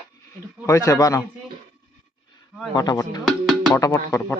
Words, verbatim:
হয়েছে বানাও, ফটাফট ফটাফট কর।